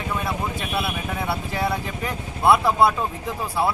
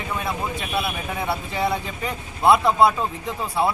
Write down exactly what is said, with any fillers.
మూడు చట్టాలను వెంటనే రద్దు చేయాలని చెప్పి వారితో పాటు విద్యుత్